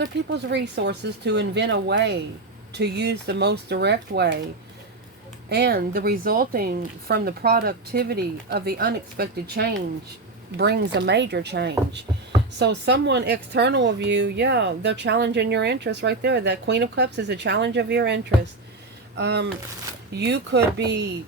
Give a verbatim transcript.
other people's resources to invent a way to use the most direct way, and the resulting from the productivity of the unexpected change brings a major change. So someone external of you, yeah, they're challenging your interest right there. That Queen of Cups is a challenge of your interest. Um, you could be